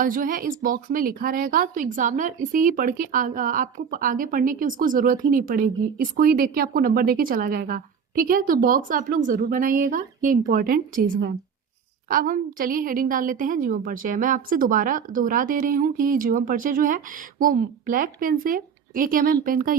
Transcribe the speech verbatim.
जो है इस बॉक्स में लिखा रहेगा, तो एग्जामिनर इसे ही पढ़ के आ, आपको आगे पढ़ने की उसको ज़रूरत ही नहीं पड़ेगी, इसको ही देख के आपको नंबर दे के चला जाएगा। ठीक है, तो बॉक्स आप लोग ज़रूर बनाइएगा, ये इंपॉर्टेंट चीज़ है। अब हम चलिए हेडिंग डाल लेते हैं जीवन परिचय। मैं आपसे दोबारा दोहरा दे रही हूँ कि जीवन परिचय जो है वो ब्लैक पेन से एक एम एम पेन का